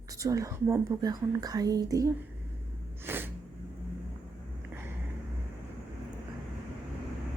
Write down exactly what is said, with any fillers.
তো চলো মম্পুকে এখন খাইয়ে দিই।